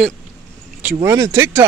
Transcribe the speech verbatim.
You're running TikTok.